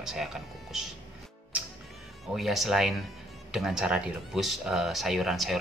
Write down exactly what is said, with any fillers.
saya akan kukus. Oh iya, selain dengan cara direbus, sayuran-sayuran